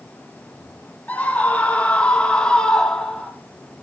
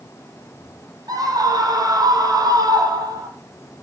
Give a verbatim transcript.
(no speech)